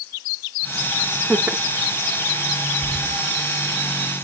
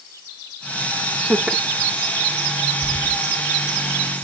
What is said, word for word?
(no speech)